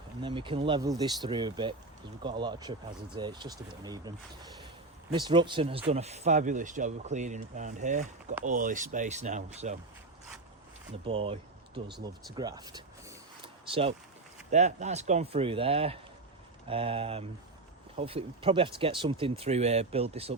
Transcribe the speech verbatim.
And then we can level this through a bit because we've got a lot of trip hazards there. It's just a bit uneven. Mister Upton has done a fabulous job of cleaning around here. Got all this space now, so the boy does love to graft. So that that's gone through there. Um, hopefully we'll probably have to get something through here, build this up